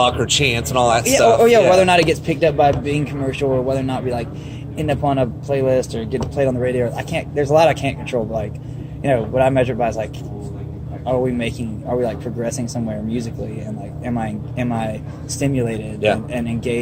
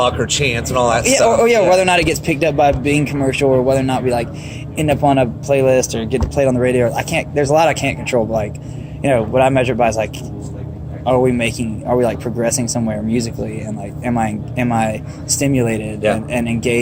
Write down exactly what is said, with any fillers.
or chance and all that yeah, stuff. Oh, yeah, yeah, whether or not it gets picked up by a Bing commercial or whether or not we, like, end up on a playlist or get played on the radio. I can't, there's a lot I can't control, but, like, you know, what I measure by is, like, are we making, are we, like, progressing somewhere musically? And, like, am I, am I stimulated yeah. and, and engaged?